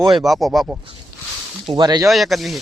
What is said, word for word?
ઓય બાપો બાપો ઉભા રહેજો એક જ મિનિટ